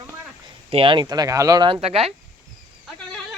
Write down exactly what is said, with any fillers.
ત્યાં તને હાલો રાન તક આય